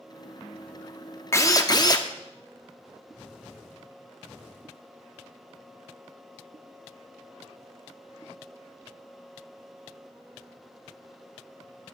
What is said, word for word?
(no speech)